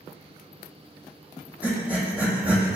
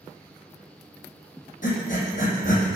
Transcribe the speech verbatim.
(no speech)